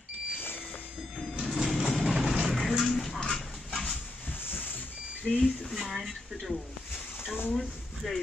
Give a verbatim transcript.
Please mind the door. Doors closed.